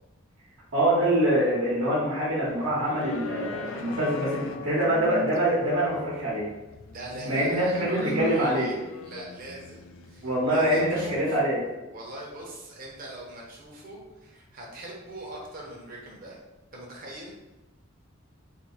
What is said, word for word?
اه ده ال- اللي هو المحامي لما راح عمل ال- المسلسل. بس ده ده بقى ده بقى ده بقى, ده بقى انا ما اتفرجتش عليه، ده مع ان الناس كانت لازم بتتكلم عليه. عليه. لا لازم. والله مع ان الناس لازم. اتكلمت عليه. والله بص، انت لو ما تشوفه هتحبه اكتر من بريكنج باد. انت متخيل؟